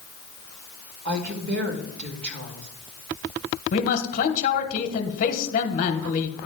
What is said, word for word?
I can bear it, dear child. We must clench our teeth and face them manfully.